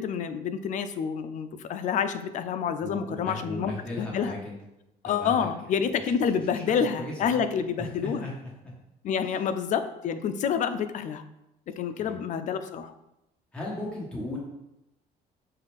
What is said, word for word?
من بنت ناس وف أهلها عايشة في بيت أهلها مُعزّزة مُكرّمة وب عشان مامتك ومبهدلها في تبهدلها، حاجة، آه، يا فاهمِك. ريتك أنت اللي طب بتبهدلها، كويس أهلك اللي بيبهدلوها، يعني ما بالضبط، يعني كنت سيبها بقى في بيت أهلها، لكن كده إمم. مبهدلة بصراحة. هل ممكن تقول